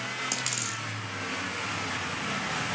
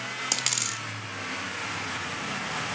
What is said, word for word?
(no speech)